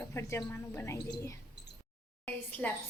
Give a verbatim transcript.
ફટાફટ જમવાનું બનાવી દઈએ. લાપસી